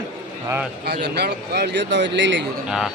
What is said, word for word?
હા આ નળ કાલ જોતા હોય લઈ લેજો. હા